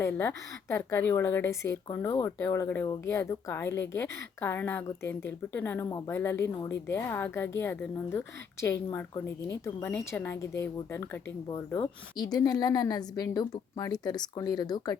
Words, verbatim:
ಎಲ್ಲ ತರಕಾರಿ ಒಳಗಡೆ ಸೇರಿಕೊಂಡು ಹೊಟ್ಟೆ ಒಳಗಡೆ ಹೋಗಿ ಅದು ಕಾಯಿಲೆಗೆ ಕಾರಣ ಆಗುತ್ತೆ ಅಂತೇಳ್ಬಿಟ್ಟು ನಾನು ಮೊಬೈಲಲ್ಲಿ ನೋಡಿದ್ದೆ. ಹಾಗಾಗಿ ಅದನ್ನೊಂದು ಚೇಂಜ್ ಮಾಡ್ಕೊಂಡಿದ್ದೀನಿ. ತುಂಬಾ ಚೆನ್ನಾಗಿದೆ ಈ ವುಡನ್ ಕಟ್ಟಿಂಗ್ ಬೋರ್ಡು. ಇದನ್ನೆಲ್ಲ ನನ್ನ ಹಸ್ಬೆಂಡು ಬುಕ್ ಮಾಡಿ ತರಿಸ್ಕೊಂಡಿರೋದು. ಕಟ್